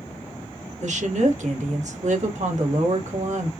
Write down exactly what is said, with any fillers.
The Chinook Indians live upon the lower Kalam